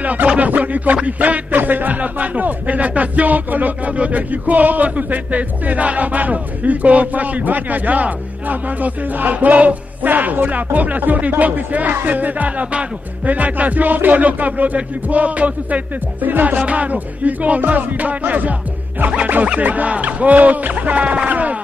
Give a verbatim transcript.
La población y con mi gente se da la mano en la estación con los cambios de Gijón, con sus entes se da la mano y con Fasilvania ya la mano se da. Con la población y con mi gente se da la mano en la estación con los cabros del hip hop, con sus entes se da la mano y con Fasilvania ya la mano se da. ¡Goza!